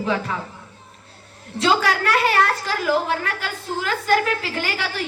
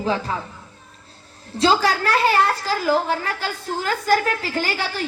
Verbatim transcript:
हुआ था। जो करना है आज कर लो, वरना कल सूरज सर पे पिघलेगा तो